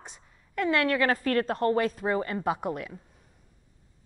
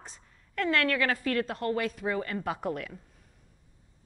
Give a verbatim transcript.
and then you're going to feed it the whole way through and buckle in.